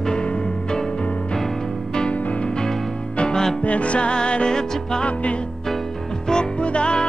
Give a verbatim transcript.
At my bedside, empty pocket, a fork without